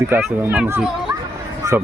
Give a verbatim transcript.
বিকাশ এবং মানসিক সব